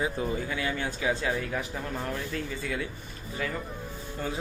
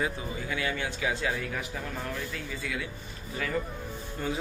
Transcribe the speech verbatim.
তো এখানে আমি আজকে আছি আর এই গাছটা আমার মামা বাড়িতেই বেসিক্যালি। তো যাই হোক